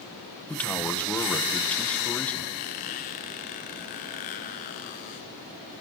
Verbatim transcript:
The towers were erected two stories high.